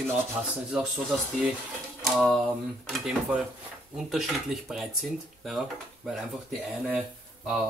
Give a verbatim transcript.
genau passen. Es ist auch so, dass die ähm, in dem Fall unterschiedlich breit sind, ja, weil einfach die eine äh,